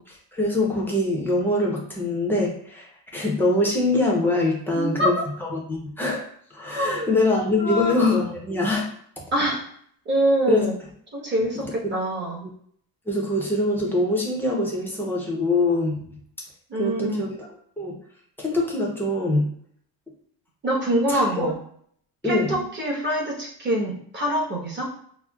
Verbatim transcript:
그래서 거기 영어를 막 듣는데 그 너무 신기한 거야 일단 그 문화가. 내가 아는 미국 영어가 아니야. 그래서 어, 좀 그때 그 재밌었겠다. 그래서 그거 들으면서 너무 신기하고 재밌어 가지고 그것도 기억이 음, 나고 켄터키가 좀 나 궁금한 거. 작아. 응. 켄터키 프라이드 치킨 팔아, 거기서?